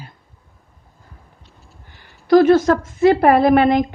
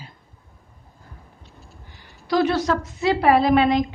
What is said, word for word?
तो जो सबसे पहले मैंने